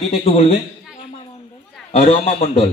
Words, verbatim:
এটা একটু বলবে রমা মণ্ডল